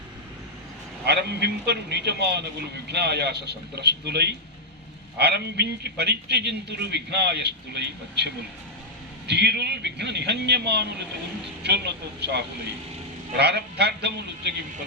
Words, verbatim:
ఆరంభింపను నీచమానవులు విఘ్నాయాస సంత్రస్తులై, ఆరంభించి పరిత్యజింతులు విఘ్నాయస్తులై మధ్యములు, ధీరుల్ విఘ్న నిహన్యమానులతో ఉచ్చోన్నతోత్సాహులై, ప్రారబ్ధార్థములు ఉచ్చగింప